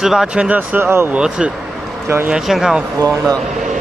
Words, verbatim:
十八圈测试二五二次，九年现场服用了。